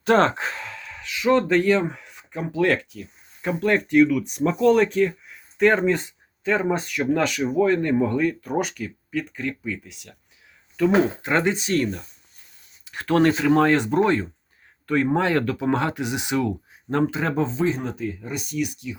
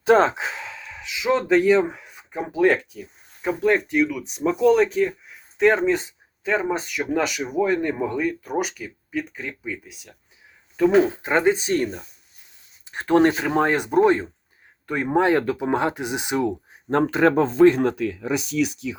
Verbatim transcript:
Так, що даємо в комплекті? В комплекті йдуть смаколики, терміс, термос, щоб наші воїни могли трошки підкріпитися. Тому традиційно, хто не тримає зброю, той має допомагати зе се у. Нам треба вигнати російських